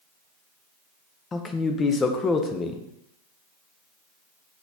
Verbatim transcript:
How can you be so cruel to me?